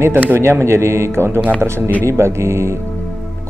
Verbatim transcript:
Ini tentunya menjadi keuntungan tersendiri bagi